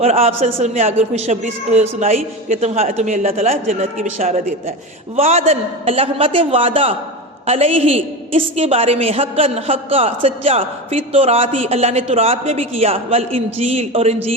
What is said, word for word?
और आप सल्लल्लाहु अलैहि वसल्लम ने आगे खुशखबरी सुनाई कि तुम तुम्हें अल्लाह ताला जन्नत की बिशारत देता है। वादन, अल्लाह फरमाते हैं वादा, अलैहि, इसके बारे में, हक्कन, हक्का, सच्चा, फिर तौराती, अल्लाह ने तौरात में भी किया, वल इंजील, और इंजील